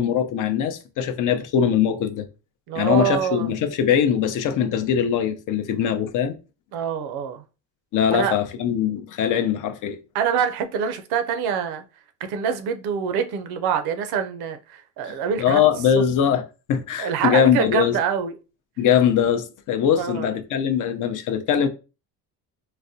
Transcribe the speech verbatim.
مراته مع الناس، فاكتشف ان هي بتخونه من الموقف ده. يعني هو ما شافش ما اه شافش بعينه، بس شاف من تسجيل اللايف اللي في دماغه، فاهم؟ اه اه لا لا، انا فافلام خيال علمي حرفيا. انا بقى الحته اللي انا شفتها تانية، كانت الناس بيدوا ريتنج لبعض، يعني مثلا آه، قابلت حد اه الصبح. بالظبط. الحلقه دي جامده كانت يا جامده اسطى، قوي. جامده يا اسطى. بص انت اه هتتكلم، ما- مش هتتكلم